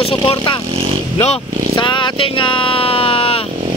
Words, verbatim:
suporta, no, sa ating uh,